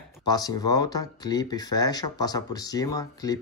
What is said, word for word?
Passa em volta, clipa e fecha, passa por cima, clipa